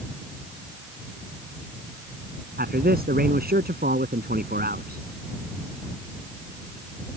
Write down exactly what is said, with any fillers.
After this, the rain was sure to fall within twenty-four hours.